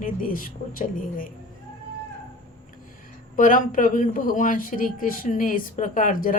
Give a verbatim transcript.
देश को चले गए। परम प्रवीण भगवान श्री कृष्ण ने इस प्रकार जरा